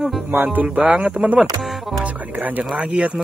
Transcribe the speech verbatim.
Mantul banget teman-teman. Masukkan keranjang lagi ya teman-teman.